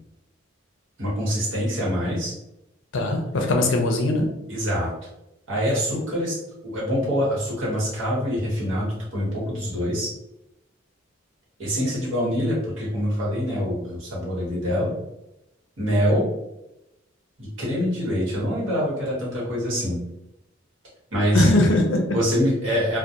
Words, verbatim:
uma consistência a mais. Tá, pra ficar mais cremosinho, né? Exato. Aí açúcares, é bom pôr açúcar mascavo e refinado, tu põe um pouco dos dois. Essência de baunilha, porque como eu falei, né, o, o sabor ali dela. Mel e creme de leite. Eu não lembrava que era tanta coisa assim. Mas você me, é,